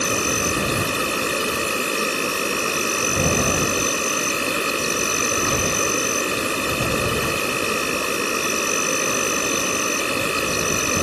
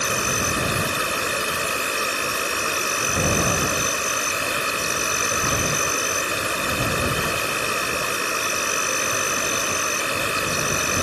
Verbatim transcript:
(no speech)